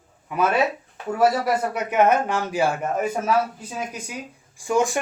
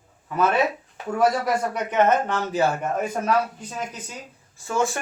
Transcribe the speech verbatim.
हमारे पूर्वजों का सबका क्या है नाम दिया है। ये सब नाम किसी न किसी सोर्स